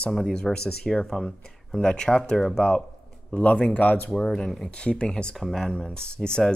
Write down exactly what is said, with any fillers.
some of these verses here from, from that chapter about loving God's word and, and keeping his commandments. He says,